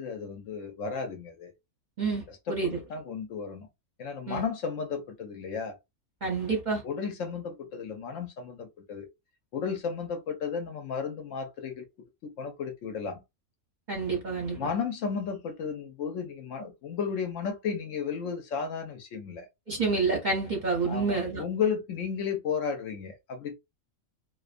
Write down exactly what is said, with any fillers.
அது வந்து வராதுங்க அது. ம். கஷ்டப்பட்டு புரியுது. தான் கொண்டு வரணும். ஏன்னா, அது ம். மனம் சம்மந்தப்பட்டது இல்லையா? கண்டிப்பா. உடல் சம்மந்தப்பட்டது இல்ல. மனம் சம்மந்தப்பட்டது. உடல் சம்மந்தப்பட்டத நம்ம மருந்து, மாத்திரைகள் குடுத்து குணப்படுத்தி விடலாம். கண்டிப்பா, கண்டிப்பா. மனம் சம்மந்தப்பட்டதுங்கும்போது, நீங்க ம உங்களுடைய மனத்தை நீங்க வெல்வது சாதாரண விஷயம் இல்ல. விஷயம் இல்ல. கண்டிப்பா. ஆமா. உண்மை அதுதான். உங்களுக்கு நீங்களே போராடுறீங்க. அப்படி